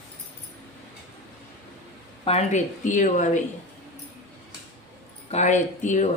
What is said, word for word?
पांढरे तीळ व्हावे, काळे तीळ